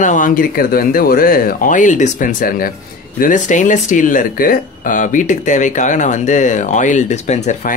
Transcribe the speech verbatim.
நான் வாங்கியிருக்கிறது வந்து ஒரு ஆயில் டிஸ்பென்சருங்க. இது வந்து ஸ்டெயின்லெஸ் ஸ்டீலில் இருக்குது. வீட்டுக்கு தேவைக்காக நான் வந்து ஆயில் டிஸ்பென்சர் ஃபைவ்